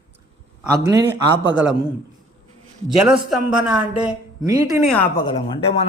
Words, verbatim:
అగ్నిని ఆపగలము. జలస్తంభన అంటే నీటిని ఆపగలము. అంటే మనం